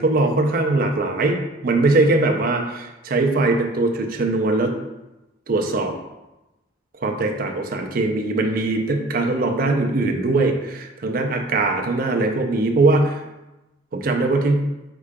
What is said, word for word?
ทดลองค่อนข้างหลากหลายมันไม่ใช่แค่แบบว่าใช้ไฟเป็นตัวจุดชนวนแล้วตรวจสอบความแตกต่างของสารเคมีมันมีการทดลองด้านอื่นๆด้วยทางด้านอากาศทางด้านอะไรพวกนี้เพราะว่าผมจำได้ว่าที่